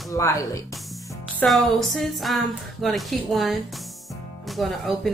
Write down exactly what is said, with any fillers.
lilac. So since I'm going to keep one, I'm going to open